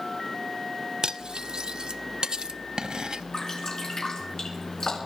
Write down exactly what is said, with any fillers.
(no speech)